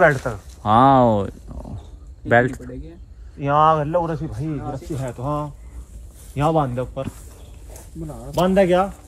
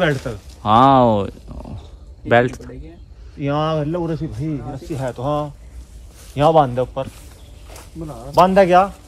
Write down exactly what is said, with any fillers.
Belt तक। हाँ belt यहाँ रस्सी भाई, रस्सी है तो हाँ यहाँ बांध दे ऊपर, बांधा क्या